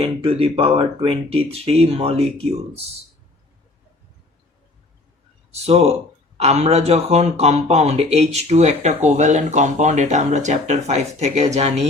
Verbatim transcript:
ten to the power twenty-three molecules. So আমরা যখন compound H two একটা covalent compound, এটা আমরা চ্যাপ্টার ফাইভ থেকে জানি,